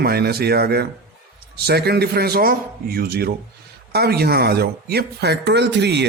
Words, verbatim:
Minus ए आ गया, second difference of you zero. अब यहां आ जाओ, ये फैक्टोरियल थ्री है,